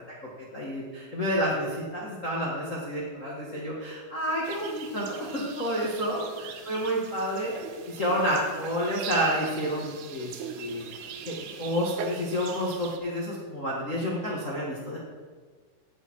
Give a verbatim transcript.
la coqueta y en medio de las mesitas estaban las mesas así decoradas, decía yo: "Ay, qué bonito", ¿no? Todo eso fue muy padre. Hicieron atole, o sea, hicieron, este, que postres, hicieron unos hot cakes de esos como banderillas, yo nunca los había visto, ¿eh?